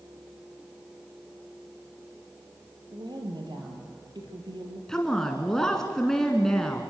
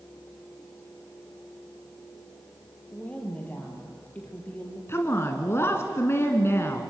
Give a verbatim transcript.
Well, madame, it will be a... Come on, we'll ask the man now.